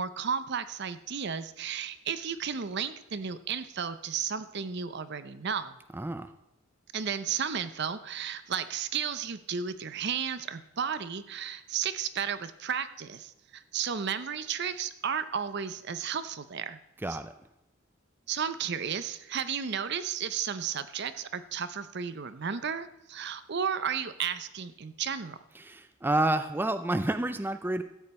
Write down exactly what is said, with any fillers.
more complex ideas if you can link the new info to something you already know. Ah. And then some info, like skills you do with your hands or body, sticks better with practice. So memory tricks aren't always as helpful there. Got it. So I'm curious, have you noticed if some subjects are tougher for you to remember? Or are you asking in general? Uh, well, my memory's not great